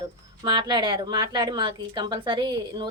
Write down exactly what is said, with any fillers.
మాట్లాడారు మాట్లాడి మాకు కంపల్సరీ